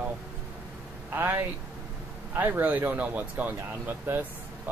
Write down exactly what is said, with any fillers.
I I really don't know what's going on with this.